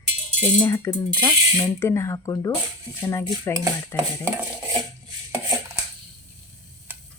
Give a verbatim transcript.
ಎಣ್ಣೆ ಹಾಕಿದ ನಂತರ ಮೆಂತ್ಯನ ಹಾಕ್ಕೊಂಡು ಚೆನ್ನಾಗಿ ಫ್ರೈ ಮಾಡ್ತಾ ಇದ್ದಾರೆ.